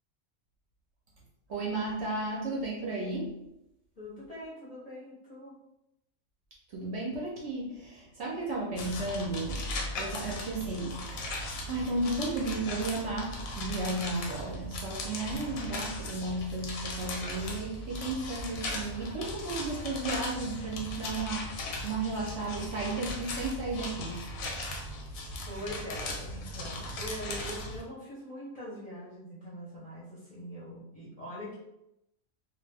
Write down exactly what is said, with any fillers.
Oi, Marta, tudo bem por aí? Tudo bem, tudo bem, tu? Tudo bem por aqui. Sabe o que eu tava pensando? Eu, eu pensei, ai, tava tão bonito, eu ia amar viajar agora. Só que, né, não dá pra um monte de coisas pra fazer. E fiquei pensando assim, e como que você viaja pra gente dar uma, uma relaxada e sair daqui sem sair daqui? Pois é. Eu, eu não fiz muitas viagens internacionais assim, eu, e olha que